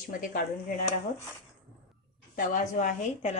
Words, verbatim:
मध्ये काढून घेणार आहोत। तवा जो आहे त्याला